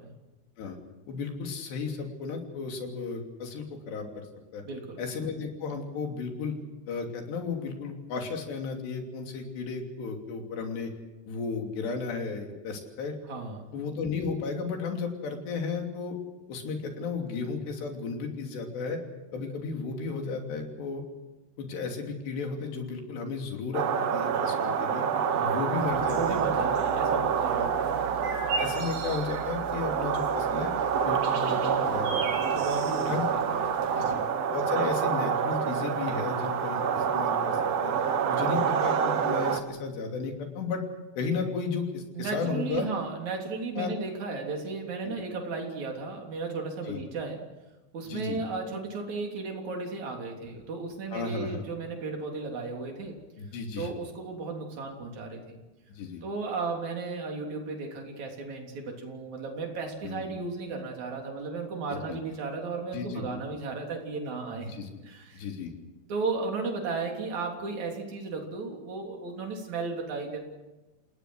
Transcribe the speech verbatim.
हाँ, वो बिल्कुल सही सबको ना वो सब फ़सल को ख़राब कर सकता है। बिल्कुल। ऐसे में देखो हमको बिल्कुल अ, कहते हैं ना वो बिल्कुल कॉशियस रहना चाहिए कौन से कीड़े को के ऊपर हमने वो गिराना है पेस्टिसाइड, हाँ, तो वो तो नहीं हो पाएगा बट हम जब करते हैं तो उसमें कहते हैं ना वो गेहूँ के साथ गुण भी पिस जाता है, कभी-कभी वो भी हो जाता है तो कुछ ऐसे भी कीड़े होते हैं जो बिल्कुल हमें ज़रूरत होती है फसलों के लिए, वो भी मर हाँ, वो जाते भी हैं। मर जाते हैं, ऐसा होता है। ऐसे में क्या हो जाता है कि अपना जो फसल है, बिल्कुल जो है वो खराब हो जाता है। और हम जी, बहुत सारी ऐसी नेचुरल चीज़ें भी हैं जिनको हम इस्तेमाल कर सकते हैं। मुझे नहीं पता क्योंकि मैं इसके साथ ज़्यादा नहीं करता हूँ बट कहीं न कोई जो किस किसान नेचुरली होगा हाँ, नेचुरली हाँ, मैंने देखा है, जैसे मैंने ना एक अप्लाई किया था, मेरा छोटा-सा जी, बगीचा है, जी, उसमें जी। अ, छोटे-छोटे कीड़े-मकोड़े से आ गए थे, तो उसने हाँ, हाँ, मेरे हाँ। जो मैंने पेड़-पौधे लगाए हुए थे, जी, जी, तो जी। उसको वो बहुत नुकसान पहुँचा रहे थे। जी, जी। तो अ, मैंने अ, यूट्यूब पे देखा कि कैसे मैं इनसे बचूँ, मतलब मैं हुँ, पेस्टिसाइड हुँ। यूज़ नहीं करना चाह रहा था, मतलब मैं उनको जी, मारना जी। भी नहीं चाह रहा था और मैं जी, उनको जी। भगाना भी चाह रहा था कि ये ना आएँ। जी, जी। जी, जी। तो उन्होंने बताया कि आप कोई ऐसी चीज़ रख दो, वो उन्होंने स्मेल बताई।